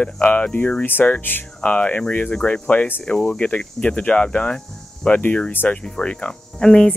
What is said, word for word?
Uh, do your research. Uh, Emory is a great place. It will get to get the job done, but do your research before you come. Amazing.